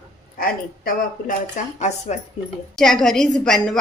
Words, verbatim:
आणि तवा पुलावाचा आस्वाद घेऊया. ज्या घरीच बनवा.